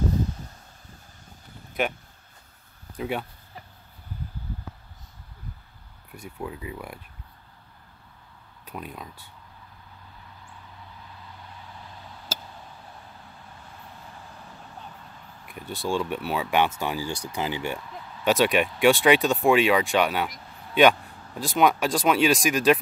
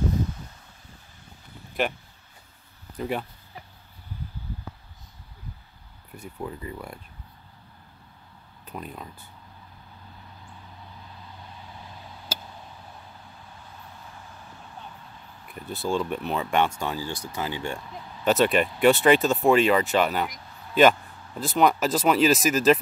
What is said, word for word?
Okay, here we go. fifty-four degree wedge, twenty yards. Okay, just a little bit more. It bounced on you just a tiny bit. That's okay. Go straight to the forty yard shot now. Yeah, I just want I just want you to see the difference.